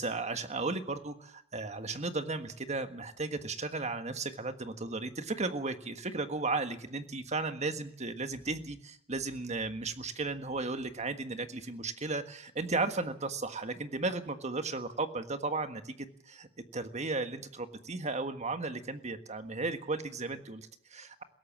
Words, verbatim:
عش أقول لِك برضه آآ علشان نقدر نعمل كده محتاجة تشتغلي على نفسِك على قد ما تقدري، أنتِ الفكرة جواكِ، الفكرة جوّه عقلِك إن أنتِ فعلًا لازم ت لازم تهدي، لازم مش مشكلة إن هو يقول لِك عادي إن الأكل فيه مشكلة، أنتِ عارفة إن ده الصح، لكن دماغِك ما بتقدرش تتقبّل ده طبعًا نتيجة التربية اللي أنتِ اتربيتيها أو المعاملة اللي كان بيتعاملها لِك والدِك زي ما أنتِ قُلتِ.